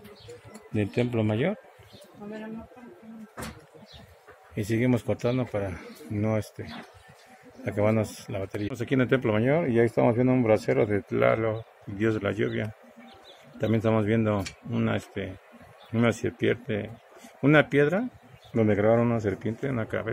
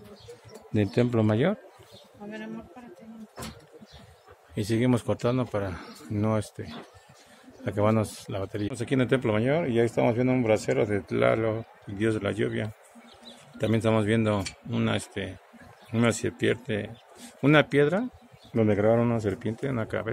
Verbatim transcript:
del templo mayor. A ver, amor, para que... Y seguimos cortando para no este acabarnos la batería. Estamos aquí en el templo mayor y ya estamos viendo un brasero de Tlaloc, el dios de la lluvia. También estamos viendo una este una serpiente, una piedra donde grabaron una serpiente, una cabeza.